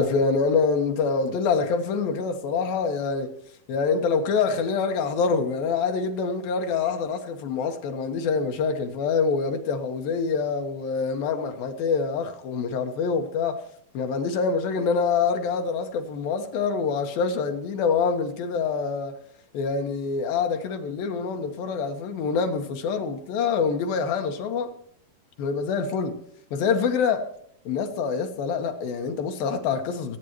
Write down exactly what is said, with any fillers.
يعني انا انت قلت لي على كام فيلم كده الصراحه يعني. يعني انت لو كده خليني ارجع احضرهم، يعني انا عادي جدا ممكن ارجع احضر عسكر في المعسكر، ما عنديش اي مشاكل فاهم. ويا بنت يا فوزيه ومعاك محميتين يا اخ ومش عارف ايه وبتاع. ما عنديش اي مشاكل ان انا ارجع احضر عسكر في المعسكر وعلى الشاشه عندنا واعمل كده. يعني قاعده كده بالليل ونقعد نتفرج على فيلم ونعمل فشار وبتاع ونجيب اي حاجه نشربها ويبقى زي الفل. بس هي الفكره ان يا اسطى يا اسطى لا لا، يعني انت بص حتى على القصص